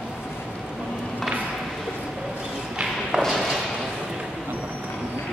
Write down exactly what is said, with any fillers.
(no speech)